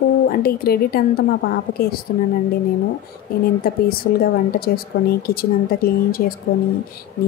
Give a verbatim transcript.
అంటే ఈ క్రెడిట్ అంతా మా పాపకే ఇస్తున్నానండి. నేను నేను ఎంత పీస్ఫుల్గా వంట చేసుకొని కిచెన్ అంతా క్లీన్ చేసుకొని